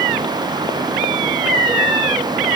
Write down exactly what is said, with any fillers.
(no speech)